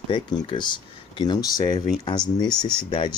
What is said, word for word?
técnicas que não servem às necessidades